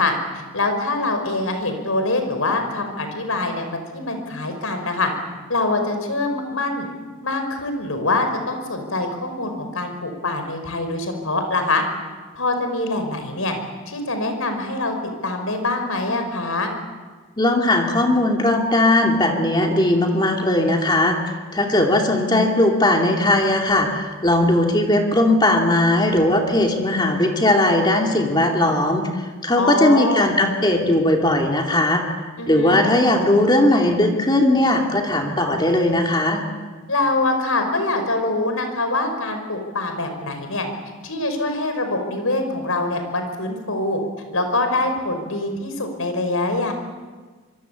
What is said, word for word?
ค่ะแล้วถ้าเราเองอะเห็นตัวเลขหรือว่าคำอธิบายเนี่ยมันที่มันคล้ายกันน่ะค่ะเราอะจะเชื่อมมั่นมากขึ้นหรือว่าจะต้องสนใจข้อมูลของการปลูกป่าในไทยโดยเฉพาะล่ะคะพอจะมีแหล่งไหนเนี่ยที่จะแนะนำให้เราติดตามได้บ้างไหมอะคะลองหาข้อมูลรอบด้านแบบเนี้ยดีมากๆเลยนะคะ ถ้าเกิดว่าสนใจปลูกป่าในไทยอะค่ะลองดูที่เว็บกรมป่าไม้หรือว่าเพจมหาวิทยาลัยด้านสิ่งแวดล้อมเขาอ๋อก็จะมีการอัปเดตอยู่บ่อยๆนะคะอือฮึ หรือว่าถ้าอยากรู้เรื่องไหนลึกขึ้นเนี่ยก็ถามต่อได้เลยนะคะ เราอะค่ะก็อยากจะรู้นะคะว่าการปลูกป่าแบบไหนเนี่ยที่จะช่วยให้ระบบนิเวศของเราเนี่ยมันฟื้นฟูแล้วก็ได้ผลดีที่สุดในระยะยาว